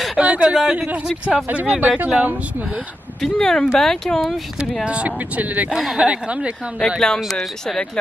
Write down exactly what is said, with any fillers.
Bu kadar da küçük çaplı acaba bir reklam. Olmuş mudur? Bilmiyorum, belki olmuştur ya. Düşük bütçeli reklam ama reklam reklamdır. Reklamdır. İşte reklam.